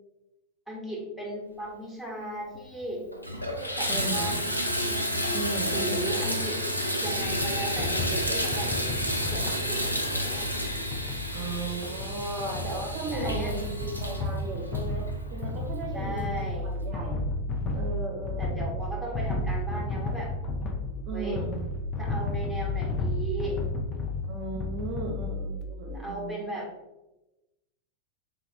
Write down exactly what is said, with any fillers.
อังกฤษเป็นบางวิชาที่สำคัญหรืออังกฤษยังไงก็แล้วแต่เป็นที่เขาแบบเขียนอังกฤษอ๋อแต่ว่าเครื่องมือเนี่ยมีใช้ทำอยู่ใช่ไหมเราต้องไม่ได้ใช้แบบใหญ่เออแต่เดี๋ยวว่าก็ต้องไปทำการบ้านไงว่าแบบเฮ้ยจะเอาในแนวไหนดีอืมเอาเป็นแบบ